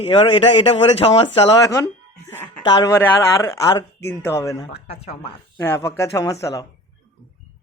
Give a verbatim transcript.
এবার এটা এটা পরে ছ মাস চালাও এখন, তারপরে আর আর আর কিনতে হবে না, পাক্কা ছ মাস। হ্যাঁ পাক্কা ছ মাস চালাও।